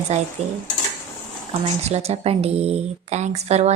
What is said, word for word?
అయితే కమెంట్స్లో చెప్పండి. Thanks for watching.